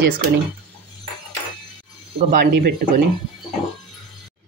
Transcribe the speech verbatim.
చేసుకొని ఒక బాండీ పెట్టుకొని